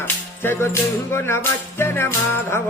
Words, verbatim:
జగతుంగున వచ్చిన మాధవ